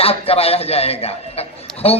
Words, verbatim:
याद कराया जाएगा।